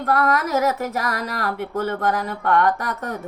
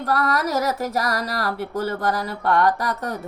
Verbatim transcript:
वाहन रथ जाना विपुल बरन पातक